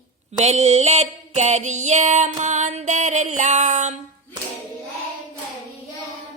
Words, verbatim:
வெள்ளற்கரிய மாந்தரெல்லாம்